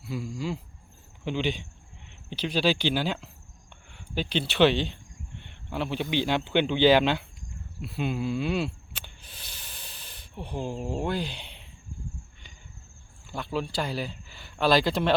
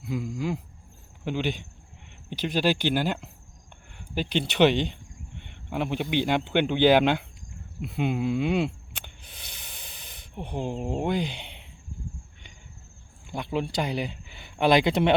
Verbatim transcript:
หืมมาดูดิไม่คิดจะได้กินนะเนี่ยได้กินเฉยเอาละผมจะบีนะเพื่อนดูแยมนะหืมโอ้โหรักล้นใจเลยอะไรก็จะไม่